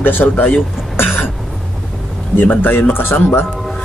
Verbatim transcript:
Dasal tayo. Hindi man tayo makasamba,